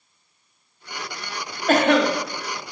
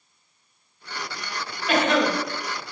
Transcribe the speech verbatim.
(no speech)